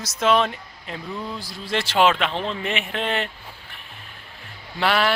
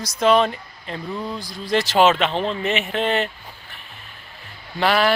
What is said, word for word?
دوستان، امروز روز چهاردهم مهر، من